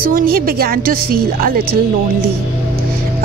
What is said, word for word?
Soon he began to feel a little lonely.